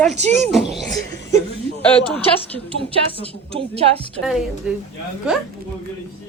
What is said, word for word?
Euh, ton casque, ton casque, ton casque. Allez, quoi?